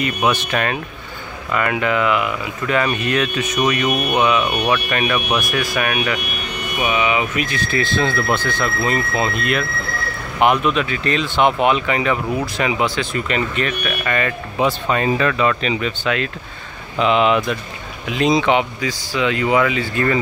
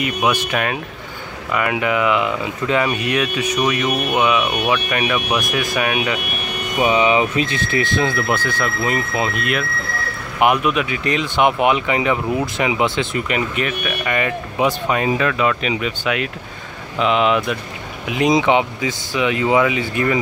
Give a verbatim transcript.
bus stand, and uh, today I am here to show you uh, what kind of buses and uh, which stations the buses are going from here. Although the details of all kind of routes and buses you can get at bus finder dot in website. Uh, the link of this uh, U R L is given